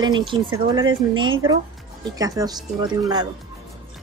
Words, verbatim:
en quince dólares, negro y café oscuro de un lado.